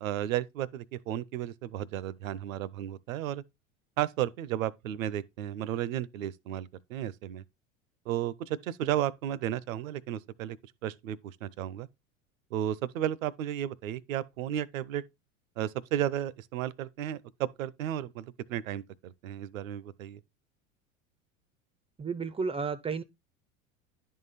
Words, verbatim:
अ, ज़ाहिर-सी बात है देखिए फ़ोन की वजह से बहुत ज़्यादा ध्यान हमारा भंग होता है और ख़ास तौर पे जब आप फ़िल्में देखते हैं, मनोरंजन के लिए इस्तेमाल करते हैं ऐसे में। तो कुछ अच्छे सुझाव आपको मैं देना चाहूँगा लेकिन उससे पहले कुछ प्रश्न भी पूछना चाहूँगा। तो सबसे पहले तो आप मुझे ये बताइए कि आप फ़ोन या टैबलेट अ, सबसे ज़्यादा इस्तेमाल करते हैं, कब करते हैं और मतलब कितने टाइम तक करते हैं? इस बारे में भी बताइए। जी, बिल्कुल अ, कहीं